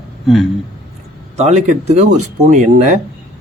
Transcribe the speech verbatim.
தாளிக்கிறதுக்கு ஒரு ஸ்பூன் எண்ணெய்,